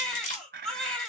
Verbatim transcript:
(no speech)